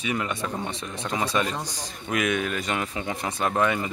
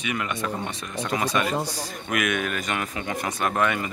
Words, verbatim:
Mais là, ça commence, ça commence à aller. Oui, les gens me font confiance là-bas.